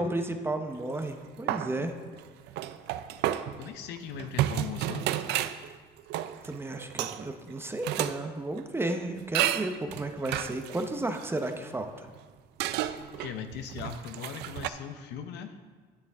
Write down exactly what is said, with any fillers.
O principal não morre. Pois é. Eu nem sei quem vai preso no almoço. Também acho que... Eu não sei, né? Vamos ver. Eu quero ver pô, como é que vai ser. E quantos arcos será que falta? Ok, vai ter esse arco agora que vai ser um filme, né?